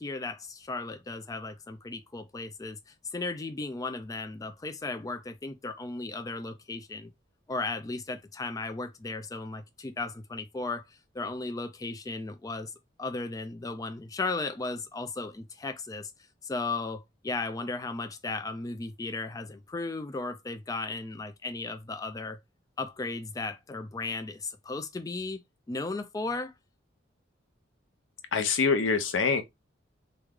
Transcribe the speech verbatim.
hear that Charlotte does have like some pretty cool places. Synergy being one of them. The place that I worked, I think their only other location, or at least at the time I worked there, so in like two thousand twenty-four, their only location was, other than the one in Charlotte, was also in Texas. So yeah, I wonder how much that a movie theater has improved, or if they've gotten like any of the other upgrades that their brand is supposed to be known for. I see what you're saying.